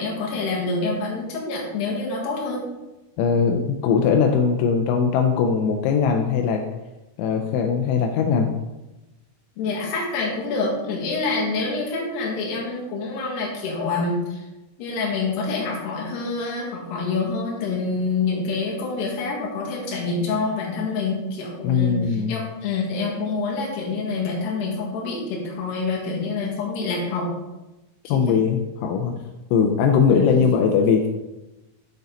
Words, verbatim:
Em có thể làm được, em vẫn chấp nhận nếu như nó tốt hơn. Ờ, cụ thể là trường trường trong trong cùng một cái ngành hay là ờ, kha- hay là khác ngành? Dạ khác ngành cũng được. Ừ, ý là nếu như khác ngành thì em cũng mong là kiểu um, như là mình có thể học hỏi hơn, học hỏi nhiều hơn từ những cái công việc khác và có thêm trải nghiệm cho bản thân mình, kiểu um, em Ừm, ừ, em cũng muốn là kiểu như này bản thân mình không có bị thiệt thòi và kiểu như là không bị lạc hậu kiểu Không vậy. bị hậu hả? Ừ, anh cũng nghĩ là như vậy, tại vì